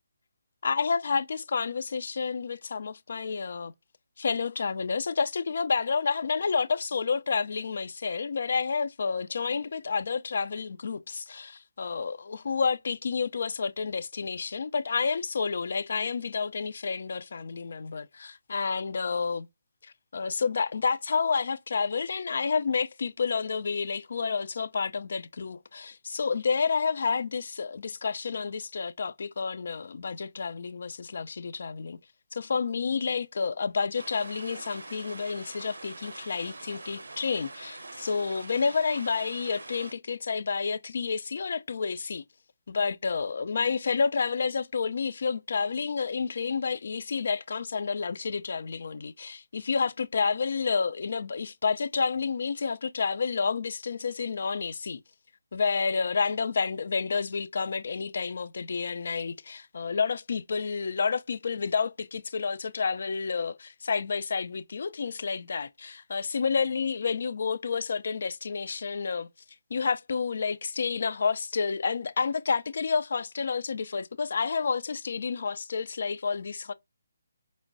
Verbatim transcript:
I have had this conversation with some of my uh, fellow travelers. So, just to give you a background, I have done a lot of solo traveling myself, where I have uh, joined with other travel groups uh, who are taking you to a certain destination. But I am solo, like I am without any friend or family member. And uh, uh, so that that's how I have traveled, and I have met people on the way, like who are also a part of that group. So there, I have had this uh, discussion on this uh, topic on uh, budget traveling versus luxury traveling. So for me, like uh, a budget traveling is something where instead of taking flights, you take train. So whenever I buy uh, train tickets, I buy a three A C or a two A C. But uh, my fellow travelers have told me if you're traveling uh, in train by A C, that comes under luxury traveling only. If you have to travel uh, in a if budget traveling means you have to travel long distances in non-A C, where uh, random vend vendors will come at any time of the day and night. A lot of people, lot of people without tickets will also travel uh, side by side with you, things like that. Uh, similarly, when you go to a certain destination, uh, you have to like stay in a hostel, and and the category of hostel also differs because I have also stayed in hostels like all these